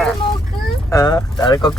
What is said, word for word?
നോക്ക്.